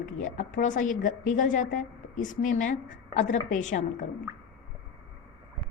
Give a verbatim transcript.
लिया। अब थोड़ा सा ये पिघल जाता है तो इसमें मैं अदरक पेस्ट शामिल करूँगी।